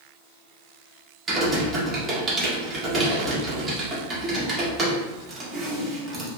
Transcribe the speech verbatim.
(no speech)